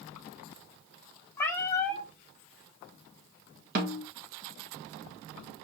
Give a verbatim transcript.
(no speech)